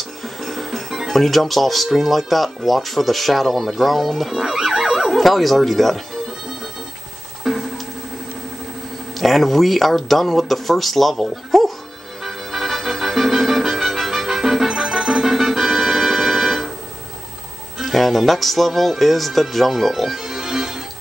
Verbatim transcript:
When he jumps off screen like that, watch for the shadow on the ground. Callie's already dead. And we are done with the first level. Whew! And the next level is the jungle.